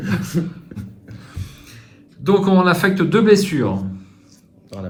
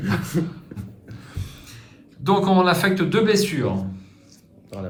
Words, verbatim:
Donc on affecte deux blessures.